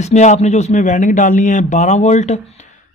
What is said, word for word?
इसमें आपने जो उसमें वायरिंग डालनी है बारह वोल्ट